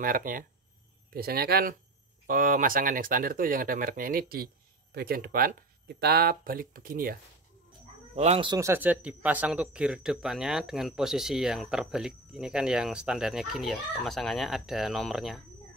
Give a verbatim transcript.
mereknya. Biasanya kan pemasangan yang standar tuh yang ada mereknya ini di bagian depan. Kita balik begini ya, langsung saja dipasang untuk gear depannya dengan posisi yang terbalik. Ini kan yang standarnya gini ya, pemasangannya ada nomornya.